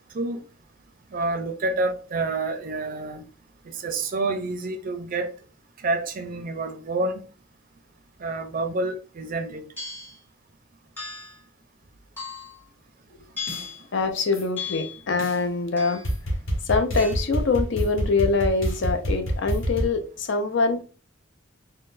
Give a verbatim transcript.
to uh, look at up the uh, it's uh, so easy to get catch in your own uh, bubble, isn't it? Absolutely. And uh, sometimes you don't even realize uh, it until someone